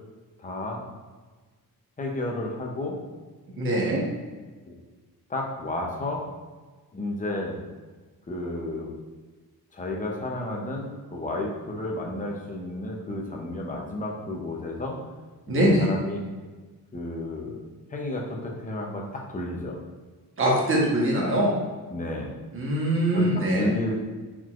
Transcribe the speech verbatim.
다 해결을 하고 딱 와서 인제 그 자기가 사랑하는 그 와이프를 만날 수 있는 그 장면 마지막 그곳에서 이 네네. 사람이 그 행위가 터득해야 할 걸 딱 돌리죠. 아 그때 돌리나요? 네. 그걸 음 딱 네. 돌리